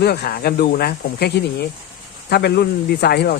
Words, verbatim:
เลือกหากันดูนะผมแค่คิดอย่างนี้ถ้าเป็นรุ่นดีไซน์ที่เรา